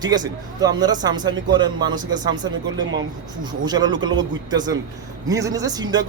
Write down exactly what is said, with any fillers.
ঠিক আছে। তো আপনারা সামসামি করেন, মানুষকে সামসামি করলে হোসালার লোকের লোক ঘুরতেছেন, নিজে নিজে চিন্তা